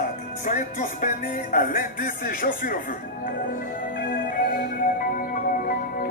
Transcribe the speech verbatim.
Soyez tous bénis à l'indice, je suis le vœu.